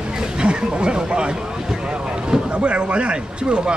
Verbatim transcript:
冇咩六百，嗱杯係六百真係，千杯六百。